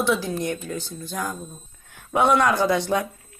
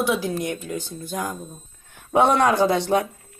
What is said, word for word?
da dinleyebilirsiniz ha bunu. Bakın arkadaşlar.